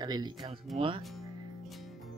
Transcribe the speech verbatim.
kita lilitkan semua.